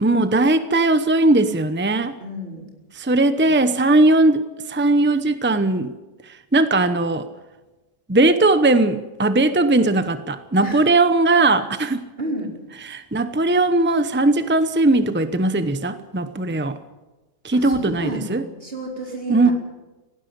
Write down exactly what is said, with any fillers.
もう大体遅いんですよね。うん。それでさん、よん、さん、よじかん、なんかあの、ベートーベン、あ、ベートーベンじゃなかった。ナポレオンが、うん。ナポレオンもさんじかん睡眠とか言ってませんでしたナポレオン。聞いあ、たことそうなの。ないです。ショートスリーパー。うん。